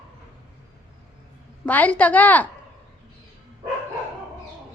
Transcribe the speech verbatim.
Boil ತಗ.